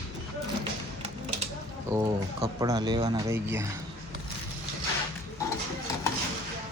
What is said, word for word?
તો કપડાં લેવાના રહી ગયા.